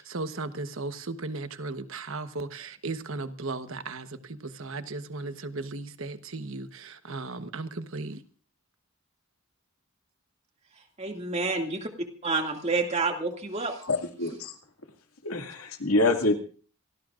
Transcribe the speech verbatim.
So something so supernaturally powerful is going to blow the eyes of people. So I just wanted to release that to you. Um, I'm complete. Amen. You can respond. I'm glad God woke you up. Yes, it